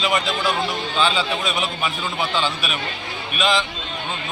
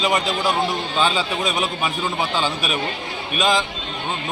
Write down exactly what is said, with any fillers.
పడితే కూడా రెండు దారిలో వస్తే కూడా ఎవరికి మనిషి రెండు బస్తాలు అందుతలేవు. ఇలా